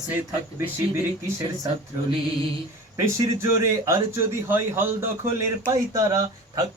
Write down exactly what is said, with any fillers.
সে থাকবে শিবির কিসের ছাত্রলীগ, পেশির জোরে আর যদি হয় হল দখলের পাইতারা।